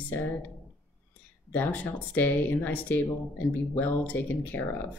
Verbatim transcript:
said, "Thou shalt stay in thy stable and be well taken care of."